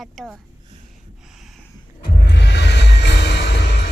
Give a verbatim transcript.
Satu.